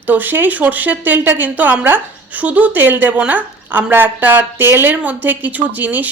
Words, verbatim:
তো সেই সর্ষের তেলটা কিন্তু আমরা শুধু তেল দেব না, আমরা একটা তেলের মধ্যে কিছু জিনিস